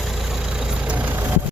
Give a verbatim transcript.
(no speech)